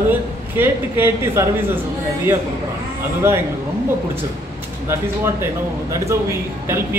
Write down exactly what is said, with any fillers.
அது கேட்டு கேட்டு சர்வீசஸ் வந்து நிறையா கொடுக்குறாங்க. அதுதான் எங்களுக்கு ரொம்ப பிடிச்சது. That is what I know, that is how we tell